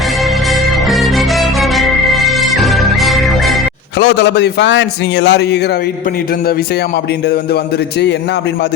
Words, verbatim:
Hello தளபதி fans, நீங்கள் எல்லாரும் ஈகராக wait பண்ணிட்டு இருந்த விஷயம் அப்படின்றது வந்து வந்துருச்சு. என்ன அப்படின்னு பார்த்து